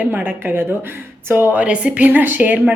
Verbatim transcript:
ಮಾಡೋಕ್ಕಾಗೋದು. So ರೆಸಿಪಿನ share ಮಾಡಿ